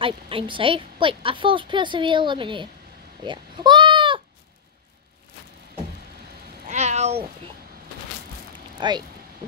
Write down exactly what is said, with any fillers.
I, I'm safe. Wait, a false person to be eliminated. Yeah. Oh! Ow. Alright.